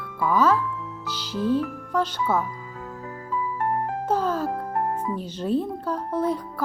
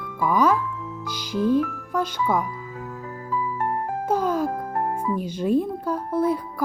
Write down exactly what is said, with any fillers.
легка чи важка? Так, сніжинка легка.